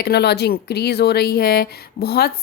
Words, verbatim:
technology increase हो रही है, बहुत